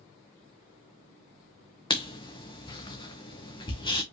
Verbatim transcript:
(no speech)